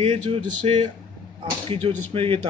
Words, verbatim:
ये जो जिससे आपकी जो जिसमें ये